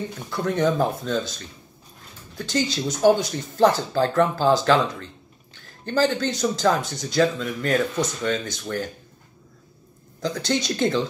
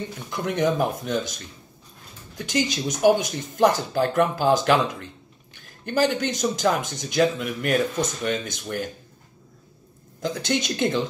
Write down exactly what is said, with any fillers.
and covering her mouth nervously. The teacher was obviously flattered by Grandpa's gallantry. It might have been some time since a gentleman had made a fuss of her in this way. That the teacher giggled